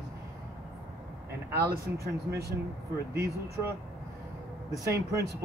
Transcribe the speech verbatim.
An Allison transmission for a diesel truck. The same principle